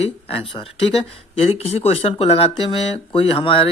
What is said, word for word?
Answer. ठीक है, यदि किसी क्वेश्चन को लगाते में कोई हमारे